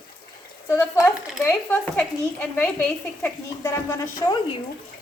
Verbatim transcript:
So the first, very first technique and very basic technique that I'm going to show you